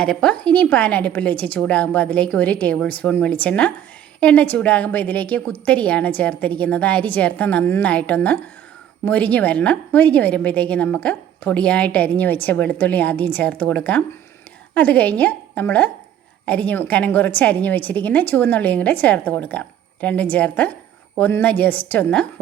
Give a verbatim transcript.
അരപ്പ്. ഇനി പാൻ അടുപ്പിൽ വെച്ച് ചൂടാകുമ്പോൾ അതിലേക്ക് ഒരു ടേബിൾ സ്പൂൺ വെളിച്ചെണ്ണ. എണ്ണ ചൂടാകുമ്പോൾ ഇതിലേക്ക് കുത്തരിയാണ് ചേർത്തിരിക്കുന്നത്. അരി ചേർത്ത് നന്നായിട്ടൊന്ന് മൊരിഞ്ഞ് വരണം. മൊരിഞ്ഞ് വരുമ്പോഴത്തേക്ക് നമുക്ക് പൊടിയായിട്ട് അരിഞ്ഞ് വെച്ച വെളുത്തുള്ളി ആദ്യം ചേർത്ത് കൊടുക്കാം. അത് കഴിഞ്ഞ് നമ്മൾ അരിഞ്ഞ് കനം കുറച്ച് അരിഞ്ഞ് വെച്ചിരിക്കുന്ന ചുവന്നുള്ളിയും കൂടെ ചേർത്ത് കൊടുക്കാം. രണ്ടും ചേർത്ത് ഒന്ന് ജസ്റ്റ് ഒന്ന്